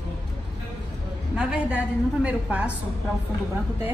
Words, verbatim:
Na verdade, no primeiro passo, para o fundo branco ter